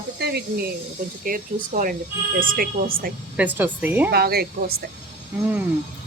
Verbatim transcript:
కాకపోతే వీటిని కొంచెం కేర్ చూసుకోవాలండి. పెస్ట్ ఎక్కువ వస్తాయి. పెస్ట్ వస్తాయి బాగా ఎక్కువ వస్తాయి.